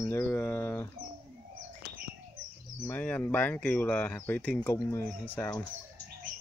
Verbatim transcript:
Như uh, mấy anh bán kêu là hạt vỉ thiên cung hay sao.